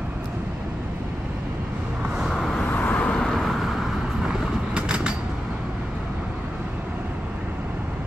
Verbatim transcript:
(no speech)